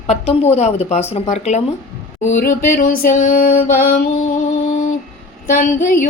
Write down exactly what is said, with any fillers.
பத்தொன்பதாவது பாசுரம் பார்க்கலாமா? ஒரு பெரும் செல்வமும் தந்தையும்